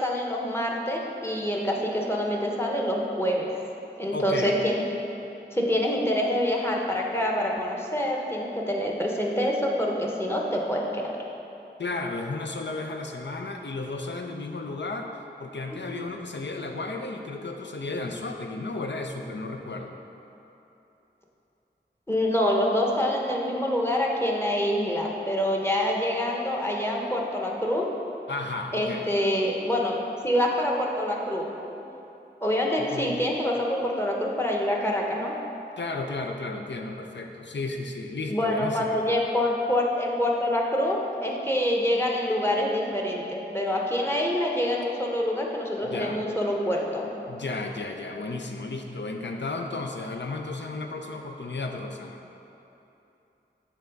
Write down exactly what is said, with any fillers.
Salen los martes y el cacique solamente sale los jueves. Entonces, okay. ¿qué? Si tienes interés de viajar para acá, para conocer, tienes que tener presente eso porque si no te puedes quedar. Claro, es una sola vez a la semana y los dos salen del mismo lugar, porque antes había uno que salía de La Guaira y creo que otro salía de Anzoátegui, ¿no? Era eso, pero no recuerdo. No, los dos salen del mismo lugar aquí en la isla, pero ya llegando allá en Puerto La Cruz, Ajá, okay. este, bueno, si vas para Puerto La Cruz, obviamente sí, tienes que pasar por Puerto La Cruz para ir a Caracas, ¿no? Claro, claro, claro, entiendo, perfecto. Sí, sí, sí, listo. Bueno, cuando llegues por, por, en Puerto La Cruz es que llegan en lugares diferentes, pero aquí en la isla llegan en un solo lugar que nosotros ya. tenemos un solo puerto. Ya, ya, ya, buenísimo, listo. Encantado entonces. Hablamos entonces en una próxima oportunidad, Rosa.